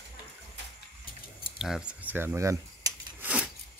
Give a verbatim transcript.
แสนเหมือนกัน